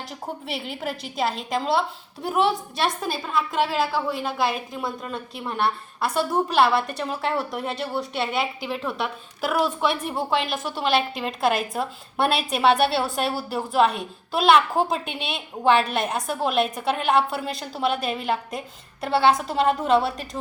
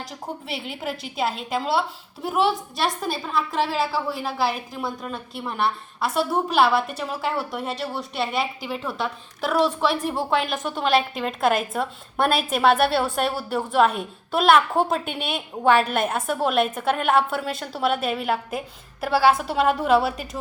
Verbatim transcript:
खूप वेगळी प्रचिती आहे, त्यामुळं तुम्ही रोज जास्त नाही पण अकरा वेळा का होईना गायत्री मंत्र नक्की म्हणा, असं धूप लावा. त्याच्यामुळे काय होतं, ह्या ज्या गोष्टी आहेत ह्या ॲक्टिवेट होतात. तर रोज कॉईन झिबो कॉईनला सुद्धा तुम्हाला ॲक्टिवेट करायचं, म्हणायचे माझा व्यवसाय उद्योग जो आहे तो लाखो पटीने वाढलाय असं बोलायचं, कारण ह्याला अफर्मेशन तुम्हाला द्यावी लागते. तर बघा असं तुम्हाला धुरावरती ठेवून